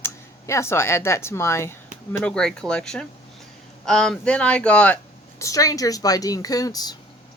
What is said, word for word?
yeah, so I add that to my middle grade collection. Um, then I got Strangers by Dean Koontz.